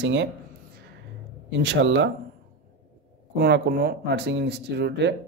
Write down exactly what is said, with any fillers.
সিংয়ে ইনশাল্লাহ কোনো না কোনো নার্সিং ইনস্টিটিউটে